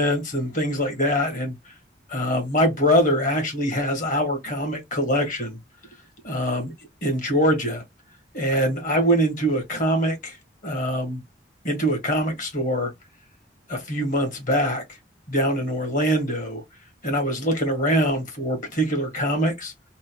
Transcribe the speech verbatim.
and things like that. And uh, my brother actually has our comic collection um, in Georgia. And I went into a comic um, into a comic store a few months back down in Orlando, and I was looking around for particular comics